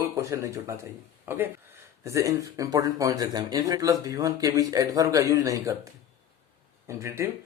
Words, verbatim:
कोई क्वेश्चन नहीं छूटना चाहिए। ओके, जैसे इंपॉर्टेंट पॉइंट्स देखते हैं, इन्फिनिटी प्लस वी वन के बीच एडवर्ब का यूज नहीं करते, इन्फिनिटिव